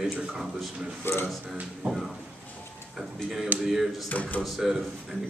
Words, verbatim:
Major accomplishment for us, and you know, at the beginning of the year, just like Coach said, if any